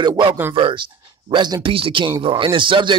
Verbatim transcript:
The welcome verse. Rest in peace to King Von. And the subject